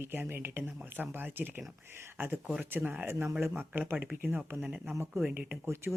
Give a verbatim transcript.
ജീവിക്കാൻ വേണ്ടിയിട്ട് നമ്മൾ സമ്പാദിച്ചിരിക്കണം. അത് കുറച്ച് നാൾ നമ്മൾ മക്കളെ പഠിപ്പിക്കുന്നതൊപ്പം തന്നെ നമുക്ക് വേണ്ടിയിട്ടും കൊച്ചു